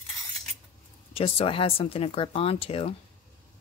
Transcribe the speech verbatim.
just so it has something to grip onto.